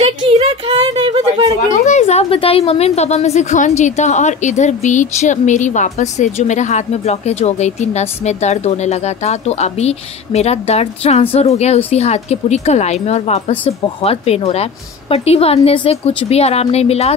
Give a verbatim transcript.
खीरा खाया नहीं पता पड़ गया। तो गाइस आप बताइए मम्मी और पापा में से कौन जीता। और इधर बीच मेरी वापस से जो मेरे हाथ में ब्लॉकेज हो गई थी, नस में दर्द होने लगा था, तो अभी मेरा दर्द ट्रांसफर हो गया उसी हाथ के पूरी कलाई में और वापस से बहुत पेन हो रहा है। पट्टी बांधने से कुछ भी आराम नहीं मिला।